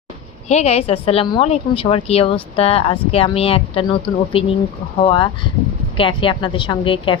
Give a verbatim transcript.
Hey guys, আসসালামু আলাইকুম। সবার কী অবস্থা? আজকে আমি একটা নতুন ওপেনিং হওয়া ক্যাফে আপনাদের সঙ্গে ক্যাফে